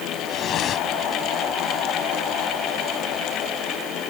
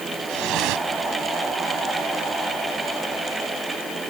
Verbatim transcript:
(no speech)